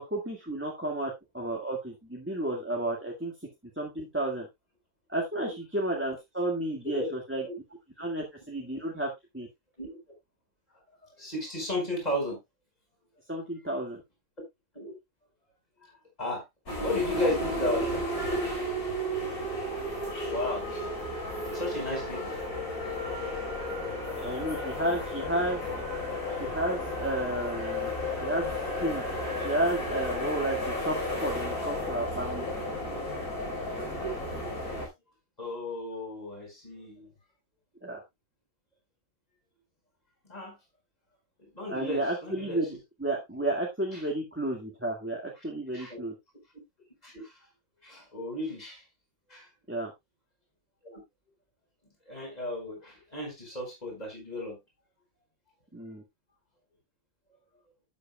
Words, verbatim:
School fees will not come out of her office. The bill was about I think sixty something thousand. As soon as she came out and saw me there, she was like, "It's not necessary. They don't have to pay Sixty something thousand. something thousand." Ah, what did you guys do that way? Wow, such a nice thing. I know she has, she has, she has, um, she has things. She has, uh, what would I say, soft spot when it comes to her family. Oh, I see. Yeah, Ah, and we are nonetheless, actually very, nonetheless. we are, we are actually very close with her. We are actually very close. Oh, really? Yeah. And uh, hence the soft spot that she developed. Mm.